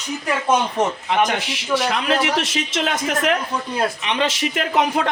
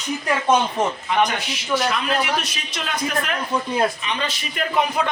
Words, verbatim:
শীতের কমফোর্ট। আচ্ছা, সামনে যেহেতু শীত চলে আসতেছে, আমরা শীতের কমফোর্ট